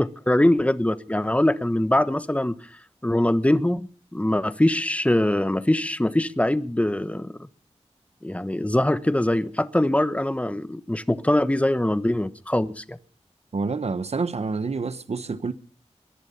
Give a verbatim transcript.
متكررين لغايه دلوقتي. يعني اقول لك، من بعد مثلا رونالدينهو ما فيش ما فيش ما فيش لعيب يعني ظهر كده زيه. حتى نيمار انا ما مش مقتنع بيه زي رونالدينهو خالص يعني. هو لا لا، بس انا مش على رونالدينيو بس، بص لكل